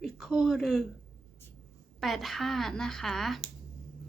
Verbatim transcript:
อีกคู่หนึ่งแปดห้านะคะ